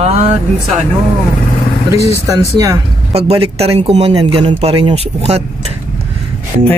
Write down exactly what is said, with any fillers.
Ah, dun sa ano? Resistance niya. Pagbalik ta rin ko man yan, ganun pa rin yung sukat.